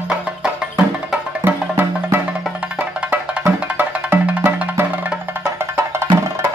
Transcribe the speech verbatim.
(no speech)